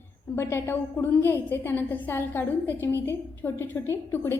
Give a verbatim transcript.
बटाटा उकडून घ्यायचे, त्यानंतर साल काढून त्याचे मी इथे छोटे छोटे तुकडे